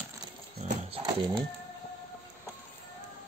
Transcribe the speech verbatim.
Nah, seperti ini.